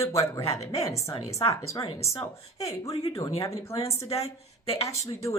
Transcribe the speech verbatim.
Good weather we're having. Man, it's sunny, it's hot, it's raining, it's snow. Hey, what are you doing? You have any plans today? They actually do it.